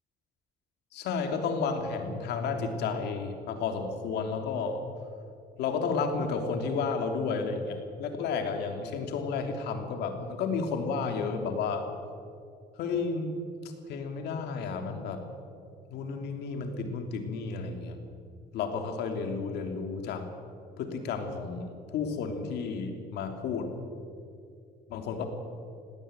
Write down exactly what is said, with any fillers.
ใช่ก็ต้องวางแผนทางด้านจิตใจมาพอสมควรแล้วก็เราก็ต้องรับมือกับคนที่ว่าเราด้วยอะไรอย่างเงี้ยแรกๆอ่ะอย่างเช่นช่วงแรกที่ทำก็แบบมันก็มีคนว่าเยอะแบบว่าเฮ้ยเพลงไม่ได้อ่ะมันแบบนู่นนู่นนี่นี่มันติดนู่นติดนี่อะไรอย่างเงี้ยเราก็ค่อยๆเรียนรู้เรียนรู้จากพฤติกรรมของผู้คนที่มาพูดบางคนก็